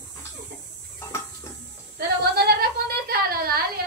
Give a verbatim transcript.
Pero vos no le respondiste a la Dalia.